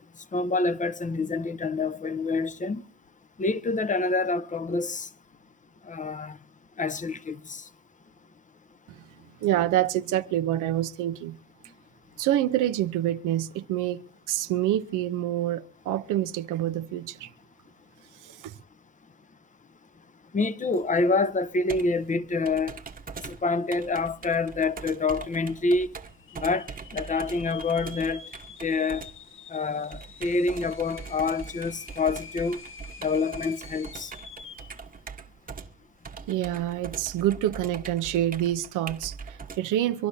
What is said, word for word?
Snowball effects and isn't it and of invention lead to that another uh, progress uh, alternatives. Yeah, that's exactly what I was thinking. So encouraging to witness. It makes me feel more optimistic about the future. Me too. I was the feeling a bit uh, disappointed after that uh, documentary, but the talking about that, the uh, hearing about all choose positive developments helps. Yeah, it's good to connect and share these thoughts. It reinforces